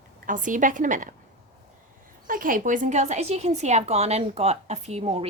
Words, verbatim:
I'll see you back in a minute. Okay, boys and girls, as you can see, I've gone and got a few more